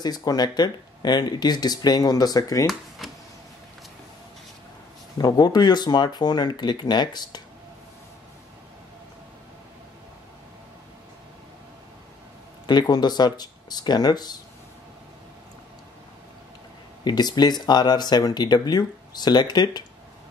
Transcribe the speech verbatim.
is connected and it is displaying on the screen. Now go to your smartphone and click next. Click on the search scanners. It displays R R seventy W. Select it